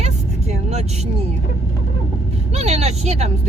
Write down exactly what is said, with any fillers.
Поїздки ночні. Ну, не ночні, там з